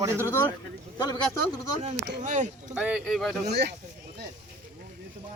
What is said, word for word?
চল চল বিকাশ চল দ্রুত এই এই ভাই